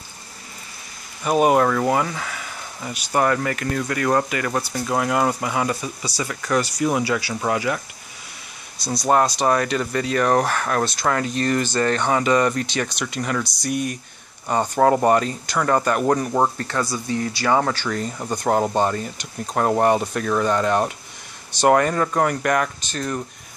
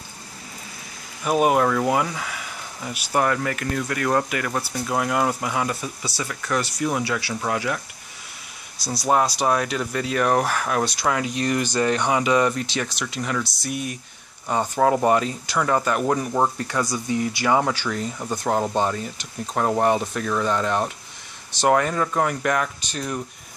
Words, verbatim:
Hello everyone, I just thought I'd make a new video update of what's been going on with my Honda Pacific Coast fuel injection project. Since last I did a video, I was trying to use a Honda V T X thirteen hundred C uh, throttle body. It turned out that wouldn't work because of the geometry of the throttle body. It took me quite a while to figure that out. So I ended up going back to